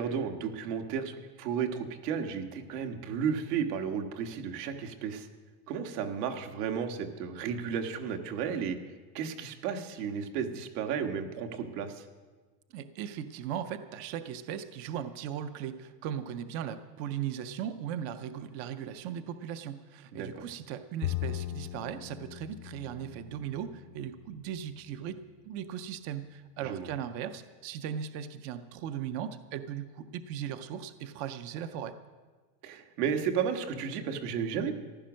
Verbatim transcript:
Regardant un documentaire sur les forêts tropicales, j'ai été quand même bluffé par le rôle précis de chaque espèce. Comment ça marche vraiment cette régulation naturelle et qu'est-ce qui se passe si une espèce disparaît ou même prend trop de place? Et effectivement, en fait, tu as chaque espèce qui joue un petit rôle clé, comme on connaît bien la pollinisation ou même la, régu- la régulation des populations. Et du coup, D'accord. si tu as une espèce qui disparaît, ça peut très vite créer un effet domino et du coup déséquilibrer tout l'écosystème. Je Alors qu'à vois. l'inverse, si tu as une espèce qui devient trop dominante, elle peut du coup épuiser les ressources et fragiliser la forêt. Mais c'est pas mal ce que tu dis parce que j'avais jamais